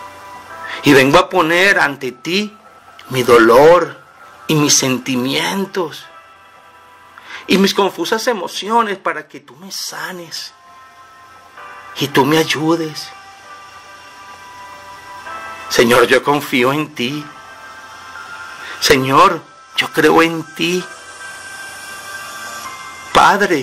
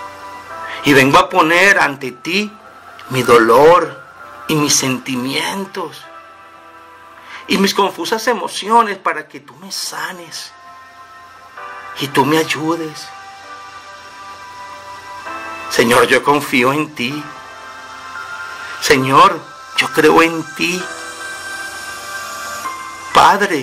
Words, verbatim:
Y vengo a poner ante ti mi dolor y mis sentimientos y mis confusas emociones para que tú me sanes y tú me ayudes. Señor, yo confío en ti. Señor, yo creo en ti. Padre,